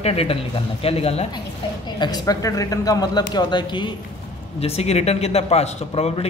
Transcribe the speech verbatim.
Return निकालना। क्या निकालना है? एक्सपेक्टेड रिटर्न का मतलब क्या होता है कि जैसे कि रिटर्न कितना पाँच, तो प्रोबेबिलिटी